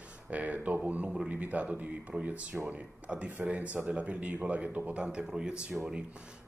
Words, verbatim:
eh, dopo un numero limitato di proiezioni, a differenza della pellicola che dopo tante proiezioni